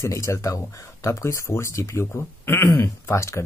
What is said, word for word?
से नहीं चलता हो तो आपको इस फोर्स जीपीयू को फास्ट कर